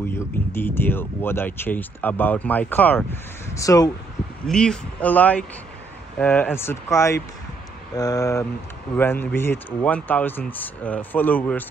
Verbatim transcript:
you in detail what I changed about my car. So leave a like uh, and subscribe um, when we hit one thousand uh, followers.